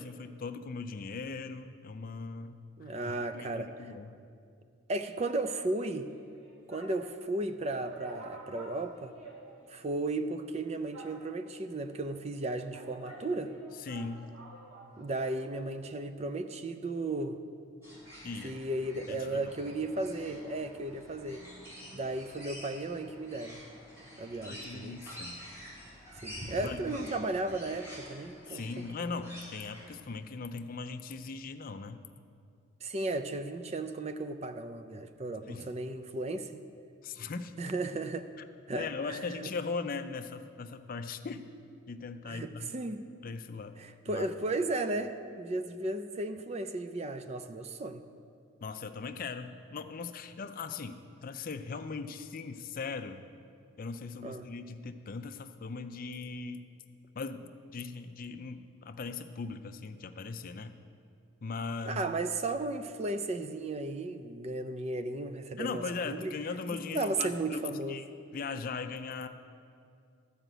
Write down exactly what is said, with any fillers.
assim, foi todo com o meu dinheiro. É uma Ah, experiência muito cara. boa. É que quando eu fui, quando eu fui pra, pra, pra Europa, foi porque minha mãe tinha me prometido, né? Porque eu não fiz viagem de formatura. Sim. Daí minha mãe tinha me prometido que E esse foi ela que eu iria fazer. É, que eu iria fazer. Daí foi meu pai e minha mãe que me deram a Ai, viagem, que entendeu? delícia. Sim. É porque minha mãe Vai- trabalhava na época também, então tinha Sim, é que. não. Tem épocas também que não tem como a gente exigir, não, né? Sim, é, eu tinha vinte anos, como é que eu vou pagar uma viagem pra Europa? Não sou Sim. nem influencer? É, eu acho que a gente errou, né, nessa, nessa parte de tentar ir pra, Sim. pra esse lado. Po- Mas, Pois é, né? Devia devia ser influência de viagem. Nossa, meu sonho. nossa, eu também quero. Não, não, eu- assim, pra ser realmente sincero, eu não sei se eu Ah, gostaria de ter tanta essa fama de, mas de, de hum, aparência pública, assim, de aparecer, né? Mas, Ah, mas só um influencerzinho aí, ganhando um dinheirinho, é recebendo não, pois nossa é, publi, ganhando meu não dinheirinho precisava ser pra, pra muito eu famoso. conseguir viajar e ganhar.